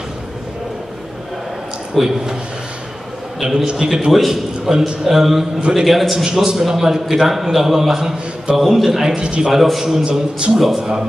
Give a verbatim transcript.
Ui. Dann bin ich dicke durch und ähm, würde gerne zum Schluss mir nochmal Gedanken darüber machen, warum denn eigentlich die Waldorfschulen so einen Zulauf haben.